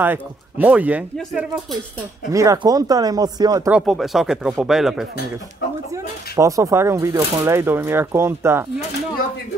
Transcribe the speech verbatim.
Ah, ecco. Moglie? Io servo questo. Mi racconta l'emozione, troppo be- so che è troppo bella per finire. Emozione? Posso fare un video con lei dove mi racconta... Io no.